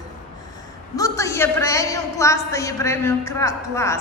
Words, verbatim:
Ну, то є преміум клас, то є преміум клас.